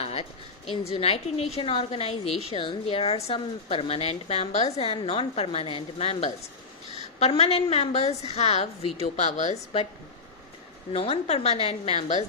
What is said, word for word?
In United Nations organization, there are some permanent members and non-permanent members. Permanent members have veto powers, but non-permanent members